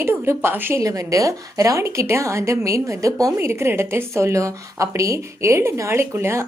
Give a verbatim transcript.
இது ஒரு பாஷையில வந்து ராணி கிட்ட அந்த மீன் வந்து பொம்மை இருக்கிற இடத்த சொல்லும். அப்படி ஏழு நாளைக்குள்ள